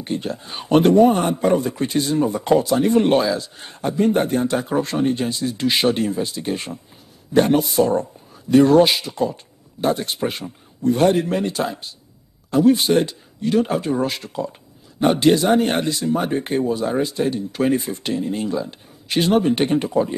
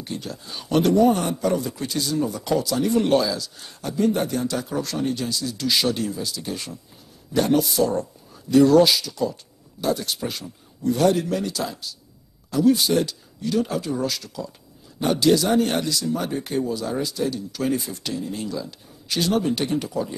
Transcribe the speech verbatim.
On the one hand, part of the criticism of the courts and even lawyers have been that the anti-corruption agencies do shoddy investigation. They are not thorough. They rush to court. That expression. We've heard it many times. And we've said, you don't have to rush to court. Now, Diezani Alison Madueke was arrested in twenty fifteen in England. She's not been taken to court yet.